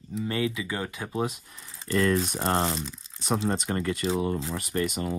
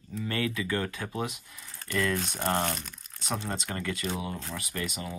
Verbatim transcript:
made to go tipless is um, something that's going to get you a little more space on a